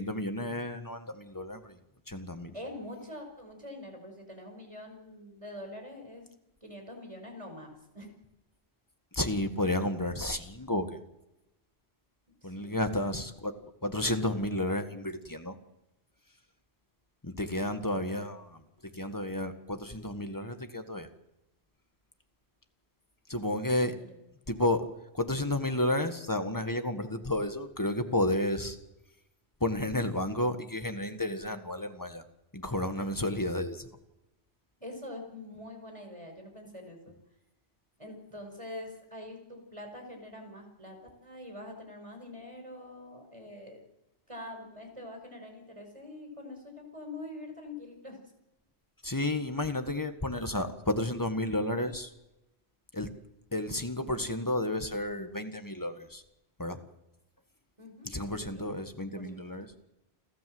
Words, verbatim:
veinte millones, noventa mil dólares, por ahí, ochenta mil. Es mucho, mucho dinero, pero si tenés un millón de dólares es quinientos millones no más. Sí, podría comprar cinco o qué. Ponle que gastas cuatrocientos mil dólares invirtiendo y te quedan todavía, te quedan todavía cuatrocientos mil dólares, te queda todavía. Supongo que, tipo, cuatrocientos mil dólares, o sea, una vez que ya compraste todo eso, creo que podés poner en el banco y que genere intereses anuales más allá y cobrar una mensualidad de eso. Eso es muy buena idea, yo no pensé en eso. Entonces ahí tu plata genera más plata y vas a tener más dinero, eh, cada mes te va a generar intereses y con eso ya podemos vivir tranquilos. Sí, imagínate que poner, o sea, cuatrocientos mil dólares, el, el cinco por ciento debe ser veinte mil dólares, ¿verdad? El cinco por ciento es veinte mil dólares.